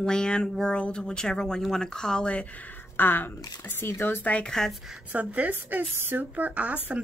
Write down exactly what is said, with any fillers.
Land World, whichever one you want to call it. Um, see those die cuts. So this is super awesome.